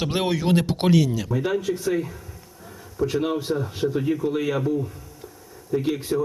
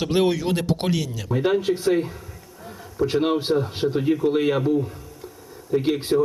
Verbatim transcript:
особливо юне покоління. Майданчик цей починався ще тоді, коли я був такий, як сьогодні.